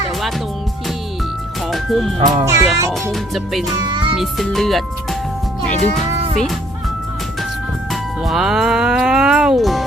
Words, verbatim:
แต่ว่าตรงที่ห่อหุ้มเปลือกห่อหุ้มจะเป็นมีเส้นเลือดไหนดูสิว้าว